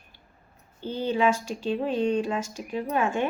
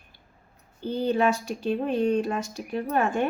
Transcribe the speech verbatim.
ಈ ಲಾಸ್ಟಿಕ್ಕಿಗೂ ಈ ಲಾಸ್ಟಿಕ್ಕಿಗೂ ಅದೇ